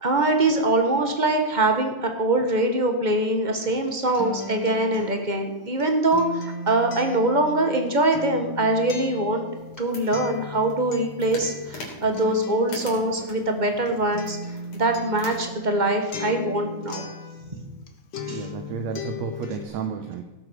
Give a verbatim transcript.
Uh, it is almost like having an old radio playing the same songs again and again. Even though uh, I no longer enjoy them, I really want to learn how to replace uh, those old songs with the better ones that match the life I want now. Yes, actually, that is a perfect example, right?